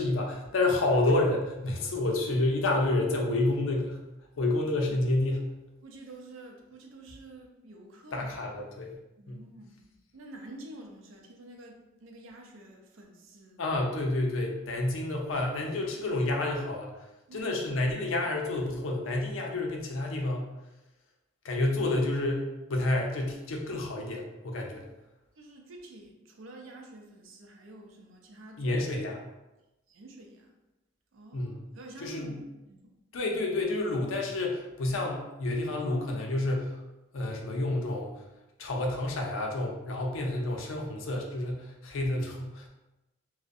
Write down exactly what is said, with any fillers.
地方，但是好多人，每次我去就一大堆人在围攻那个围攻那个生煎店，估计都是估计都是游客打卡的，对，嗯。那南京有什么吃啊？听说那个那个鸭血粉丝啊，对对对，南京的话，南京就吃各种鸭就好了，真的是南京的鸭还是做的不错的，南京鸭就是跟其他地方感觉做的就是不太就就更好一点，我感觉。就是具体除了鸭血粉丝，还有什么其他？盐水鸭。盐水鸭。哦。嗯。有点像。就是。对对对，就是卤，但是不像有些地方卤可能就是呃什么用这种炒个糖色啊这种，然后变成这种深红色，就是黑的这种